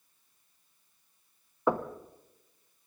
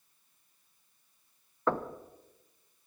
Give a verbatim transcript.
(no speech)